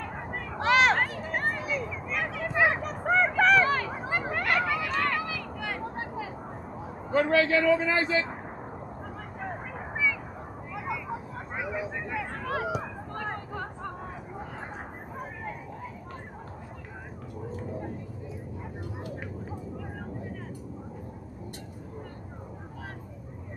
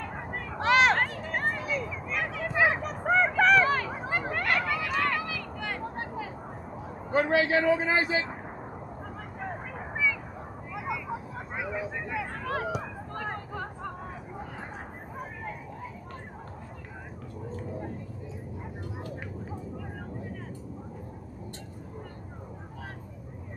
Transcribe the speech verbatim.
Good, Reagan, organize it.